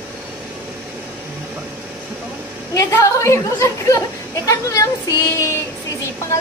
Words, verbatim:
Nggak tahu ibu kan ke, ya kan lu bilang si si si